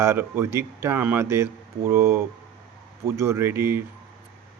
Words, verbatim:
আর ওই দিকটা আমাদের পুরো পুজো রেডি